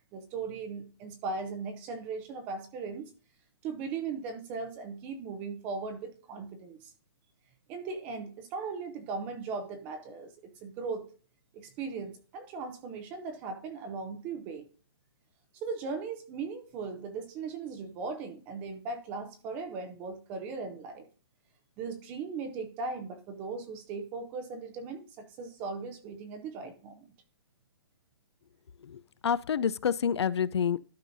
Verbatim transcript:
The story in- inspires the next generation of aspirants to believe in themselves and keep moving forward with confidence. In the end, it's not only the government job that matters, it's a growth, experience, and transformation that happen along the way. So the journey is meaningful, the destination is rewarding, and the impact lasts forever in both career and life. This dream may take time, but for those who stay focused and determined, success is always waiting at the right moment. After discussing everything,